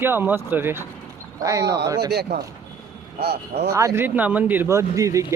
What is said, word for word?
કેવા મસ્ત છે. કાઈ ન દેખો. હા, આ જ રીતના મંદિર બધી જગ્યાએ